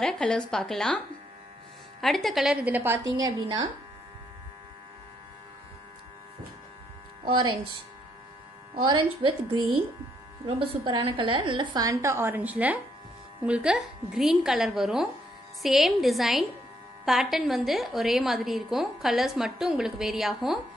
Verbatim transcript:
Colours பார்க்கலாம். அடுத்த colour இதுல பாத்தீங்க அப்படின்னா ஆரஞ்சு ஆரஞ்சு வித் கிரீன். ரொம்ப சூப்பரான கலர். நல்ல ஃபேண்டா ஆரஞ்சுல உங்களுக்கு கிரீன் கலர் வரும். சேம் டிசைன் பேட்டர்ன் வந்து ஒரே மாதிரி இருக்கும். கலர்ஸ் மட்டும் உங்களுக்கு வேரி ஆகும்.